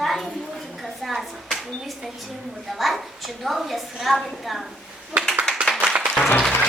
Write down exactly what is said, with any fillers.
Далі музика зараз у міста Червоного чудові яскраві там.